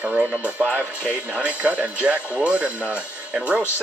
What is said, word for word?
Row number five, Caden Honeycutt and Jack Wood, and uh, and row six.